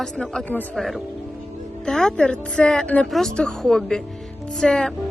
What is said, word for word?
класну атмосферу. Театр – це не просто хобі, це